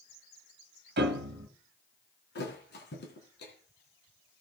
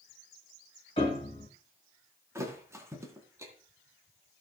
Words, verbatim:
(no speech)